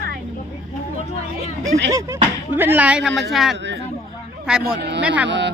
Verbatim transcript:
ไม่เป็นไรธรรมชาติถ่ายหมดไม่ถ่ายหมด